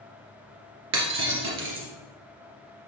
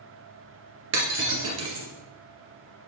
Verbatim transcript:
(no speech)